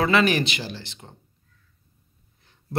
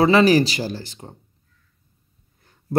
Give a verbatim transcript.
छोड़ना नहीं इंशाल्लाह इसको।